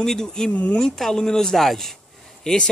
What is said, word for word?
úmido e muita luminosidade. Esse é